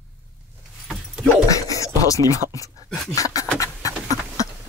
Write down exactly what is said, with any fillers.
Jo! Was niemand.